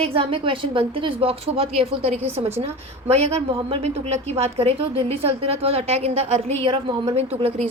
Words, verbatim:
Exam में question बनते तो इस बॉक्स को बहुत केयरफुल तरीके से समझना। वहीं अगर मोहम्मद बिन तुगलक की बात करें तो दिल्ली सल्तनत was attack in the early year of Mohammad bin Tughlaq